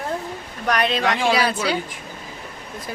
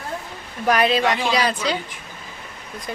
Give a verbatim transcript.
বাইরে বাকিরা আছে।